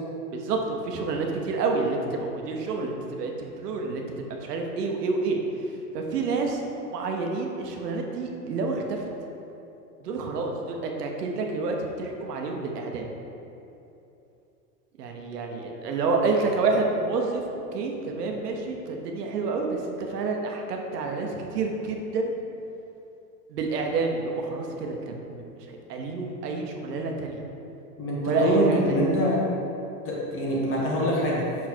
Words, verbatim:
بالظبط. وفي شغلانات كتير قوي ان انت تبقى مدير شغل، ان انت تبقى انت امبلوير، ان انت تبقى مش عارف ايه وايه وايه. ففي ناس معينين الشغلانات دي لو اختفت دول خلاص، دول اتاكد لك دلوقتي بتحكم عليهم بالاعدام. يعني يعني اللي هو انت كواحد موظف اوكي تمام ماشي، انت الدنيا حلوه قوي، بس انت فعلا احكمت على ناس كتير جدا بالاعدام، اللي هم خلاص كده انت مش هيبقى ليهم اي شغلانه تانيه من ولا اي حاجه. انت يعني ما هقول لك حاجه،